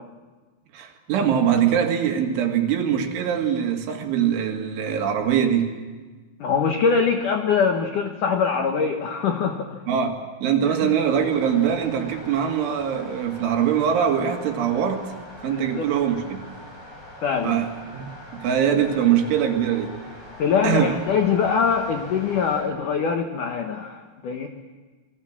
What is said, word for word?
لا، ما هو بعد كده تيجي انت بتجيب المشكله لصاحب ال- ال- العربيه دي. ما هو مشكله ليك قبل مشكله صاحب العربيه. اه، لا انت مثلا راجل غلبان، انت ركبت معاه من- في العربيه من ورا، وقعت اتعورت، فانت جبت له هو مشكله. ف... فعلا. فهي دي بتبقى مشكله كبيره دي. طلعنا اعدادي بقى الدنيا اتغيرت معانا. ده ايه؟